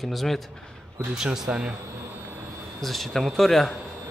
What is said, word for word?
Розумієте? У дівчин стані. Защита моторя.